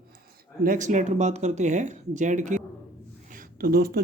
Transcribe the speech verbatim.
Next letter बात करते हैं जेड की। तो दोस्तों